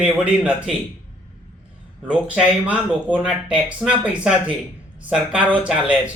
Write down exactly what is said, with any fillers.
બેવડી નથી. લોકશાહીમાં લોકોના ટેક્સના પૈસાથી સરકારો ચાલે છે.